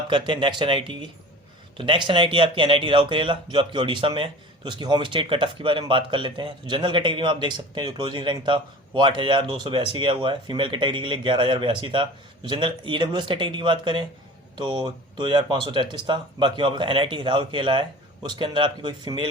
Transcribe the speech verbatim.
करते हैं next NIT की। तो नेक्स्ट एनआईटी आपकी एनआईटी राउरकेला जो आपकी ओडिशा में है। तो उसकी होम स्टेट कट ऑफ के बारे में बात कर लेते हैं। तो जनरल कैटेगरी में आप देख सकते हैं जो क्लोजिंग रैंक था वो आठ हज़ार दो सौ बयासी गया हुआ है। फीमेल कैटेगरी के लिए ग्यारह हज़ार बयासी था। तो जनरल ईडब्ल्यूएस कैटेगरी की बात करें तो दो हज़ार पाँच सौ तैंतीस था। बाकी वहाँ पर एनआईटी राउरकेला है उसके अंदर आपकी कोई फीमेल